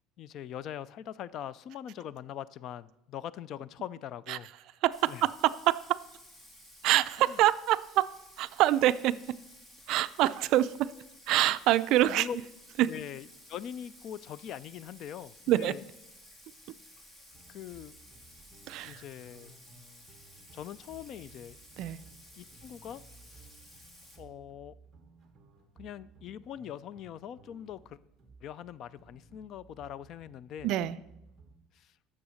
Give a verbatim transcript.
이제 여자여 살다 살다 수많은 적을 만나봤지만 너 같은 적은 처음이다라고. 네. 아 네. 아 정말. 아 네 그렇게 물론 네. 네 연인이 있고 적이 아니긴 한데요. 네. 네. 그 이제 저는 처음에 이제 네. 이 친구가 어 그냥 일본 여성이어서 좀 더 그러려 하는 말을 많이 쓰는가 보다라고 생각했는데 네.